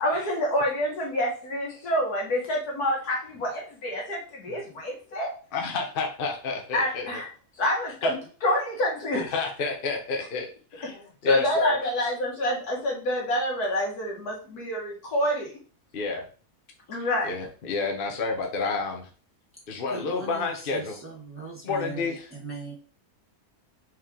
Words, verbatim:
I was in the audience of yesterday's show, and they said to me, happy Wednesday. I said, today is Wednesday? And so I was totally confused. So then I realized, I said, then I realized that it must be a recording. Yeah. Right. Yeah, yeah, no, sorry about that. I um just running a little behind schedule. Morning, D.